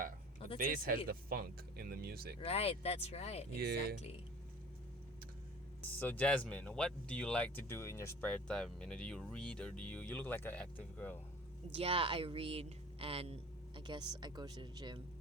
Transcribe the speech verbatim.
Oh, the bass so has the funk in the music. Right, that's right. Yeah. Exactly. So Jasmine, what do you like to do in your spare time? You know, do you read or do you you look like an active girl? Yeah, I read and I guess I go to the gym.